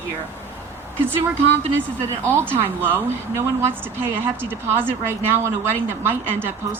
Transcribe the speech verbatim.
year. Consumer confidence is at an all-time low. No one wants to pay a hefty deposit right now on a wedding that might end up postponed.